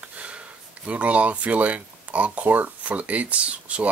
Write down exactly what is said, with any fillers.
Lou no longer feeling on court for the eights, so